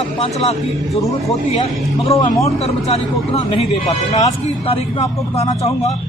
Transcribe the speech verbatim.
पाँच लाख की ज़रूरत होती है, मगर वो अमाउंट कर्मचारी को उतना नहीं दे पाते। मैं आज की तारीख में आपको बताना चाहूँगा